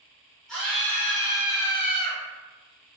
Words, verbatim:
(no speech)